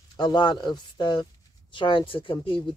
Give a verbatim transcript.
a lot of stuff, trying to compete with